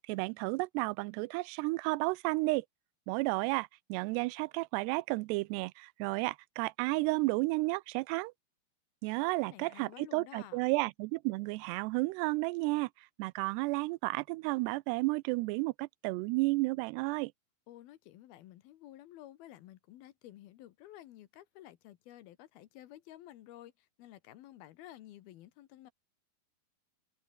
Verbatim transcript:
thì bạn thử bắt đầu bằng thử thách săn kho báu xanh đi. Mỗi đội à, nhận danh sách các loại rác cần tìm nè, rồi à, coi ai gom đủ nhanh nhất sẽ thắng. Nhớ là Cái này kết hay hợp quá yếu tố luôn trò đó. chơi à, sẽ giúp mọi người hào hứng hơn đó nha, mà còn á, lan tỏa tinh thần bảo vệ môi trường biển một cách tự nhiên nữa bạn ơi. Ồ, nói chuyện với bạn mình thấy vui lắm luôn, với lại mình cũng đã tìm hiểu được rất là nhiều cách với lại trò chơi để có thể chơi với nhóm mình rồi, nên là cảm ơn bạn rất là nhiều vì những thông tin mà